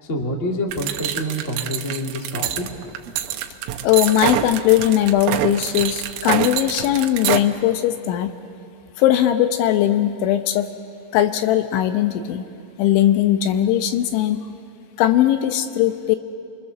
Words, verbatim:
So, what is your perspective and conclusion in this topic? Oh, my conclusion about this is conversation reinforces that food habits are living threads of cultural identity, linking generations and communities through taste.